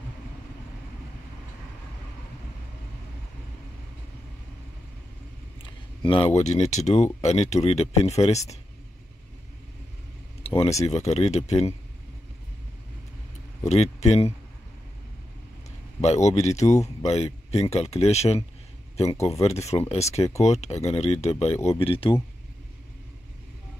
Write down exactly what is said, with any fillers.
Now what you need to do, I need to read the pin first. I want to see if I can read the pin. Read pin by O B D two, by pin calculation, pin converted from S K code. I'm going to read by O B D two.